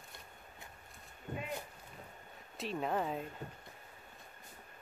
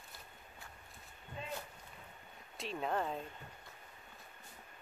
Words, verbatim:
Denied.